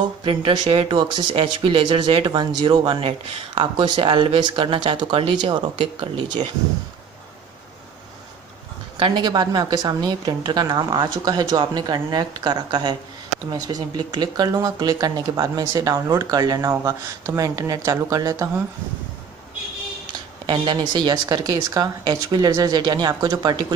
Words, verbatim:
Printer share to access H P LaserJet one zero one eight. आपको इसे always करना चाहे तो कर लीजिए और ओके कर लीजिए। करने के बाद में आपके सामने ये प्रिंटर का नाम आ चुका है जो आपने कनेक्ट कर रखा है। तो मैं इस पर सिंपली क्लिक कर लूँगा। क्लिक करने के बाद में इसे डाउनलोड कर लेना होगा। तो मैं इंटरनेट चालू कर लेता हूँ एंड देन इसे यस करके इसका एच पी LaserJet यानी आपको जो पर्टिकुलर